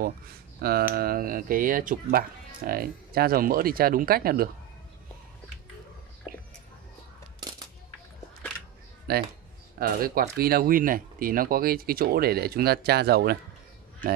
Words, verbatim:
uh, cái trục bạc. Đấy, tra dầu mỡ thì tra đúng cách là được. Đây, ở cái quạt Vinawin này thì nó có cái cái chỗ để để chúng ta tra dầu này.